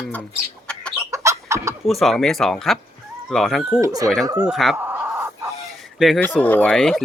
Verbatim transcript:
คู่สองเมย์สองครับหล่อทั้งคู่สวยทั้งคู่ครับเรียงสวยๆ